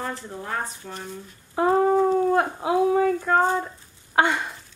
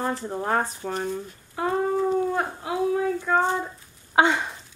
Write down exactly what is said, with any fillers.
On to the last one. Oh, oh my god. Ah.